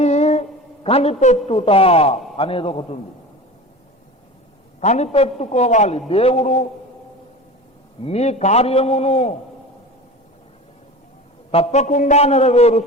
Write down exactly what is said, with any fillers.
కనిపెట్టుట అనేది ఒకటి ఉంది. కనిపెట్టుకోవాలి. దేవుడు నీ కార్యమును తప్పకుండా నెరవేరు